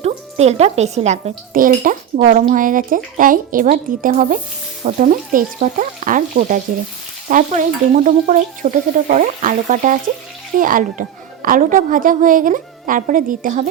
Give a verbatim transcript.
একটু তেলটা বেশি লাগবে। তেলটা গরম হয়ে গেছে, তাই এবার দিতে হবে প্রথমে তেজপাতা আর গোটা জিরে। তারপরে ডুমো ডুমো করে ছোট ছোট করে আলু কাটা আছে, সেই আলুটা আলুটা ভাজা হয়ে গেলে তারপরে দিতে হবে